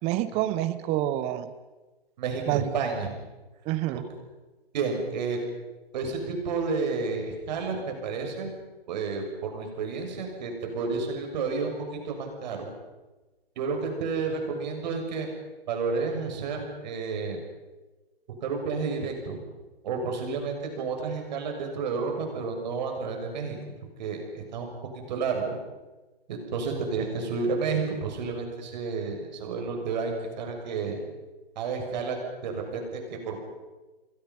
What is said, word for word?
México, México, México, Madrid. España. Ok. Ujú. Bien, eh, ese tipo de escalas me parece, pues, por mi experiencia, que te podría salir todavía un poquito más caro. Yo lo que te recomiendo es que valores hacer, eh, buscar un viaje directo o posiblemente con otras escalas dentro de Europa, pero no a través de México, porque está un poquito largo. Entonces tendrías que subir a México, posiblemente ese, ese vuelo te va a indicar que haga escala de repente que por